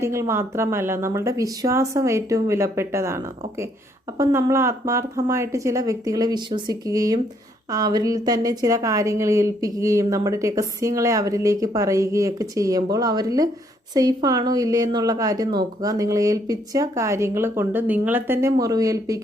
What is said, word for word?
കാര്യങ്ങൾ മാത്രമല്ല, നമ്മളുടെ വിശ്വാസം ഏറ്റവും വിലപ്പെട്ടതാണ്. ഓക്കെ, അപ്പം നമ്മൾ ആത്മാർത്ഥമായിട്ട് ചില വ്യക്തികളെ വിശ്വസിക്കുകയും അവരിൽ തന്നെ ചില കാര്യങ്ങൾ ഏൽപ്പിക്കുകയും നമ്മുടെ രഹസ്യങ്ങളെ അവരിലേക്ക് പറയുകയൊക്കെ ചെയ്യുമ്പോൾ അവരിൽ സേഫാണോ ഇല്ലേ എന്നുള്ള കാര്യം നോക്കുക. നിങ്ങൾ ഏൽപ്പിച്ച കാര്യങ്ങൾ കൊണ്ട് നിങ്ങളെ തന്നെ മുറിവേൽപ്പിക്കുക